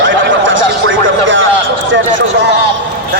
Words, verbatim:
Ay, nagpapasas po rin kami. Sensyo ba?